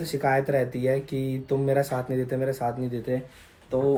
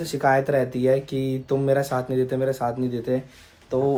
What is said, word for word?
शिकायत रहती है कि तुम मेरा साथ नहीं देते मेरा साथ नहीं देते, तो